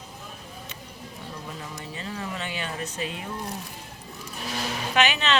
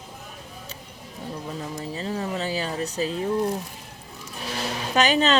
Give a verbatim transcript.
Ano ba naman yan? Ano naman nangyari sa iyo? Kain na.